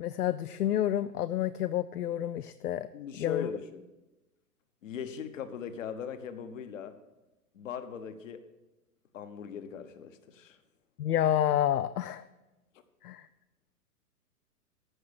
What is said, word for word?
Mesela düşünüyorum, Adana kebap yiyorum işte. Şöyle Ya düşün. Yeşil Kapı'daki Adana kebabıyla Barba'daki hamburgeri karşılaştır. ya